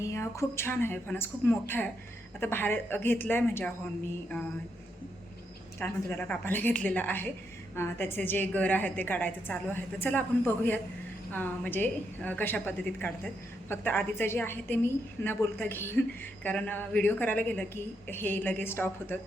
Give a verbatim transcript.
खूप छान आहे फणस, खूप मोठा आहे. आता बाहेर घेतला आहे माझ्या आहोंनी, काय म्हणतो त्याला, कापायला घेतलेला आहे. त्याचे जे गर आहेत ते काढायचं चालू आहे. तर चला आपण बघूयात म्हणजे कशा पद्धतीत काढतात. फक्त आधीचं जे आहे ते मी न बोलता घेईन, कारण व्हिडिओ करायला गेलं की हे लगेच स्टॉप होतात.